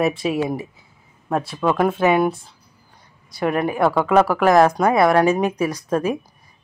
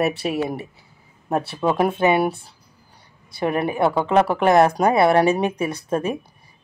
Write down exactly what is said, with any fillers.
Subscribe చేయండి మర్చిపోకండి friends. చూడండి ఒక్కొక్కరు ఒక్కొక్కరు వేస్తున్నా ఎవరనేది మీకు తెలుస్తుంది.